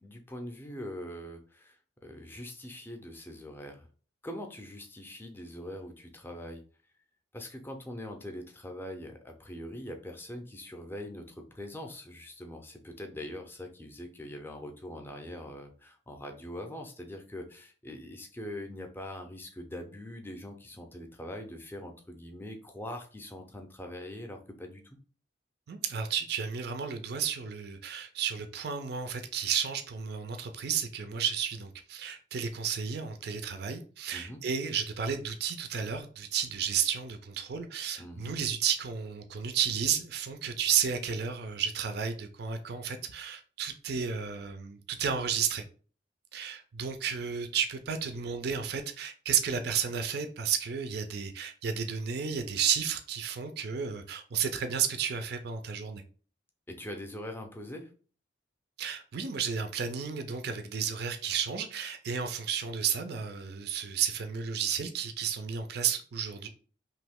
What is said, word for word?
Du point de vue, heu heu, justifié de ces horaires, comment tu justifies des horaires où tu travailles? Parce que quand on est en télétravail, a priori, il y a personne qui surveille notre présence, justement. C'est peut-être d'ailleurs ça qui faisait qu'il y avait un retour en arrière, heu, en radio avant. C'est-à-dire que, est est-ce qu'il n'y a pas un risque d'abus des gens qui sont en télétravail, de faire, entre guillemets, «croire» qu'ils sont en train de travailler alors que pas du tout? Mmh, alors tu tu as mis vraiment le doigt sur le sur le point, moi, en fait, qui change pour mon entreprise. C'est que moi, je suis donc téléconseiller en télétravail Mmh mh. et je te parlais d'outils tout à l'heure, d'outils de gestion, de contrôle. Mmh Nous, mh. les outils qu'on qu'on utilise font que tu sais à quelle heure, heu, je travaille, de quand à quand. En fait, tout est, hem, tout est enregistré. Donc heu, tu peux pas te demander, en fait, qu'est-ce que la personne a fait? Parce qu'il y a des il y a des données, il y a des chiffres qui font que, heu, on sait très bien ce que tu as fait pendant ta journée. Et tu as des horaires imposés? Oui, moi j'ai un planning donc avec des horaires qui changent et en fonction de ça, bah, heu, ce ces fameux logiciels qui qui sont mis en place aujourd'hui.